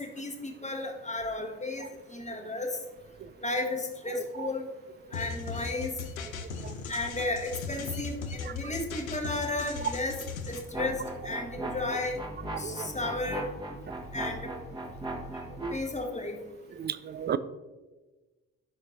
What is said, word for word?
Cities people are always in a rush. Life is stressful and noise and uh, expensive. In village, people are uh, less stressed and enjoy sour and pace of life.